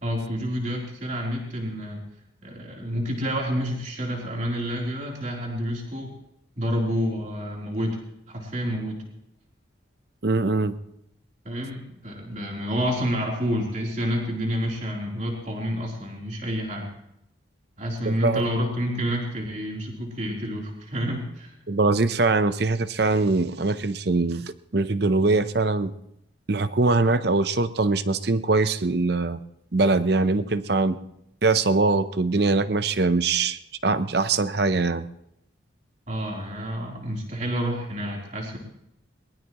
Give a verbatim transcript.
آه، في بشوف فيديوهات كتير على النت إن آه، ممكن تلاقي واحد ماشي في الشارع في أمان الله كده، تلاقي حد مسكه ضربه، آه، موته، حرفيا موته. امم. فاهم؟ ب- ب- يعني هو أصلا معرفوش، تحس هناك الدنيا ماشية من غير قوانين أصلا، مفيش أي حاجة. حاسس إن أنت لو رحت ممكن هناك يمسكوك يقتلوك. فاهم؟ البرازيل فعلا، وفي حتت فعلا أماكن في ال- أمريكا الجنوبية فعلا الحكومة هناك أو الشرطة مش ماسكين كويس البلد، يعني ممكن فعلا في عصابات والدنيا هناك ماشية مش مش أح- مش أحسن حاجة يعني. آه، أنا مستحيل أروح هناك، حاسس